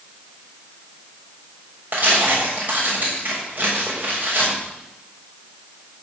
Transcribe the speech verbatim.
(no speech)